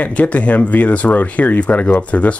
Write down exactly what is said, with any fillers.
can't get to him via this road here. You've got to go up through this